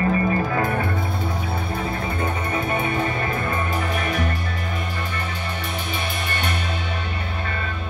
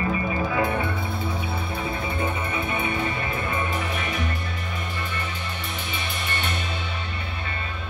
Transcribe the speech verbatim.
(no speech)